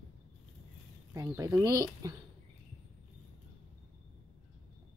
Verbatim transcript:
แต่งไปตรงนี้